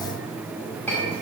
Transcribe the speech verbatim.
(no speech)